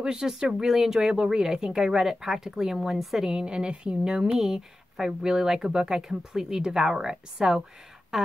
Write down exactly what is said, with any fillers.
It was just a really enjoyable read. I think I read it practically in one sitting, and if you know me, if I really like a book, I completely devour it. So